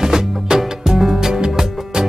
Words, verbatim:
(no speech)